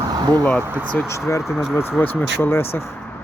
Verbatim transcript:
Булат п'ятсот чотири на двадцять восьмих колесах.